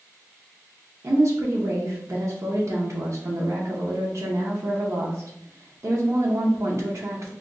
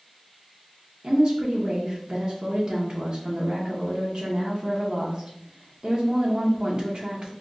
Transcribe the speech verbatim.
In this pretty waif that has floated down to us from the wreck of a literature now forever lost, there is more than one point to attract